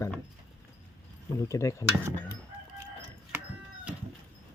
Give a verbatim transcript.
กันไม่รู้จะได้ขนาดไหน